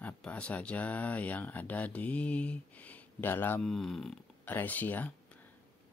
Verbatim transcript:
apa saja yang ada di dalam resi ya.